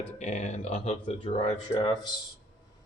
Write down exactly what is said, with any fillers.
and unhook the drive shafts.